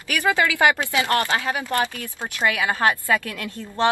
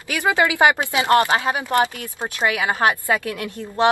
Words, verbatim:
These were thirty-five percent off. I haven't bought these for Trey in a hot second, and he loves